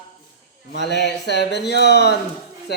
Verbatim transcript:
Mali. Seven yun.